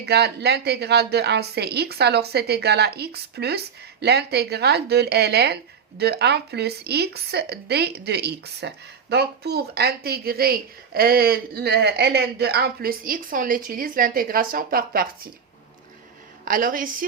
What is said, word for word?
égale l'intégrale de un C X, alors c'est égal à X plus l'intégrale de ln de un plus X d de X. Donc, pour intégrer euh, le ln de un plus X, on utilise l'intégration par partie. Alors ici,